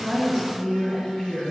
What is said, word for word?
Light is clear and pure.